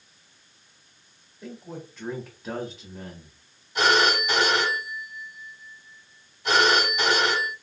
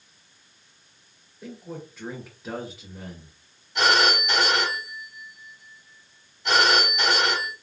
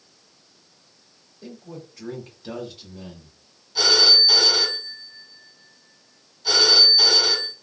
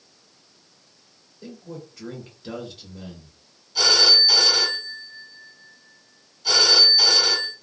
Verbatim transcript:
Think what drink does to men.